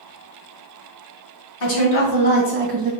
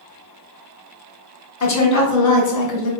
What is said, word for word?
I turned off the light so I could look